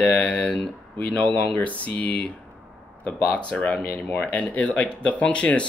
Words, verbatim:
then we no longer see the box around me anymore. And it, like the function is